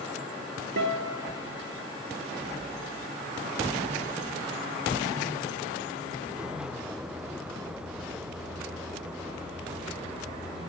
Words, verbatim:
(no speech)